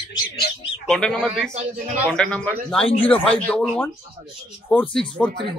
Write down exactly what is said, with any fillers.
Contact number please. Contact number nine zero five one one four six four three.